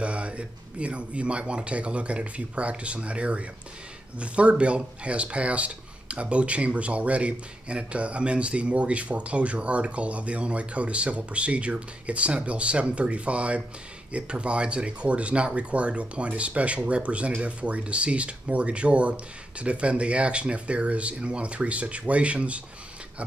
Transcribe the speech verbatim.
Uh, it, you know, you might want to take a look at it if you practice in that area. The third bill has passed uh, both chambers already, and it uh, amends the mortgage foreclosure article of the Illinois Code of Civil Procedure. It's Senate Bill seven thirty-five. It provides that a court is not required to appoint a special representative for a deceased mortgagor to defend the action if there is in one of three situations.